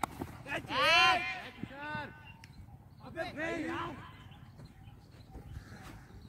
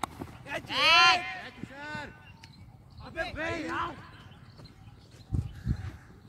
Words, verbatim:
Kijk, Kijk, Abbe, vem,